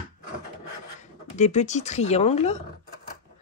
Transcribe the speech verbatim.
des petits triangles